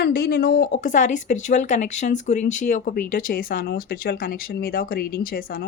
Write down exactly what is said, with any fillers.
అండి నేను ఒకసారి స్పిరిచువల్ కనెక్షన్స్ గురించి ఒక వీడియో చేశాను. స్పిరిచువల్ కనెక్షన్ మీద ఒక రీడింగ్ చేశాను.